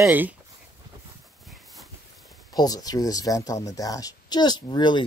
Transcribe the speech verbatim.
A pulls it through this vent on the dash. Just really